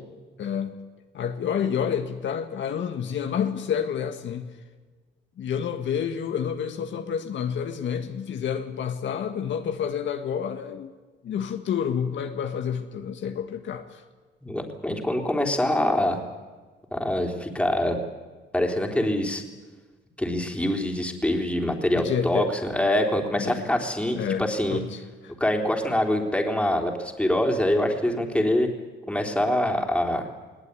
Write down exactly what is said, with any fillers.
É. Aqui, olha, e olha que está há anos, e há mais de um século é assim. E eu não vejo, eu não vejo solução para isso não. Infelizmente, fizeram no passado, não estou fazendo agora, e no futuro, como é que vai fazer o futuro? Não sei, é complicado. Exatamente. Quando começar a, a ficar parecendo aqueles, aqueles rios de despejo de material Tietê. tóxico, é, quando começar a ficar assim, que tipo É, assim, pronto. o cara encosta na água e pega uma leptospirose, aí eu acho que eles vão querer começar a,